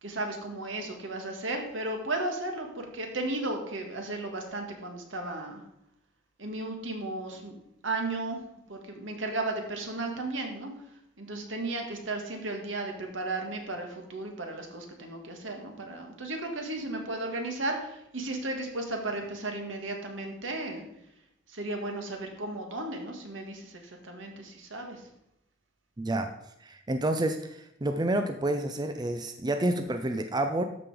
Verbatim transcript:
que sabes cómo es o qué vas a hacer, pero puedo hacerlo porque he tenido que hacerlo bastante cuando estaba en mi último año, porque me encargaba de personal también, ¿no? Entonces tenía que estar siempre al día de prepararme para el futuro y para las cosas que tengo que hacer, ¿no? Para... Entonces yo creo que sí, se me puede organizar, y si estoy dispuesta para empezar inmediatamente, sería bueno saber cómo, dónde, ¿no? Si me dices exactamente, si sabes. Ya. Entonces, lo primero que puedes hacer es, ya tienes tu perfil de Upwork,